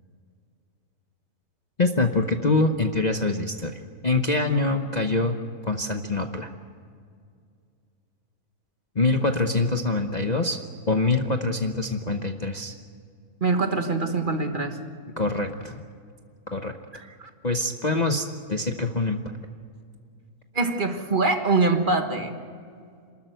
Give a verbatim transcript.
Esta, porque tú en teoría sabes de historia. ¿En qué año cayó Constantinopla? ¿mil cuatrocientos noventa y dos o mil cuatrocientos cincuenta y tres? mil cuatrocientos cincuenta y tres. Correcto, correcto. Pues podemos decir que fue un empate. Es que fue un empate.